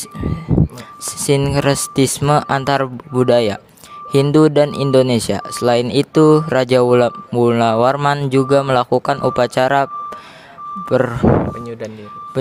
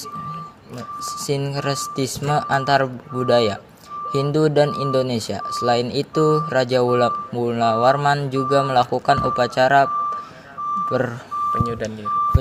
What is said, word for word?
sinkretisme antar budaya Hindu dan Indonesia. Selain itu, Raja Mula Warman juga melakukan upacara per penyucian diri.